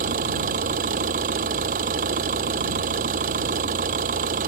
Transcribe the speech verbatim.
(no speech)